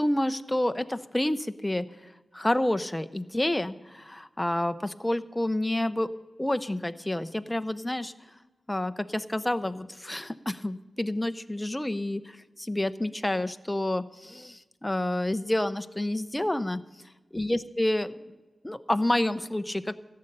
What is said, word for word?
Думаю, что это, в принципе, хорошая идея, а, поскольку мне бы очень хотелось. Я прям вот, знаешь, а, как я сказала, вот перед ночью лежу и себе отмечаю, что э, сделано, что не сделано. И если, ну, а в моем случае, как